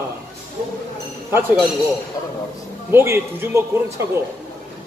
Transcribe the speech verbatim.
다쳐가지고 목이 두 주먹 고름 차고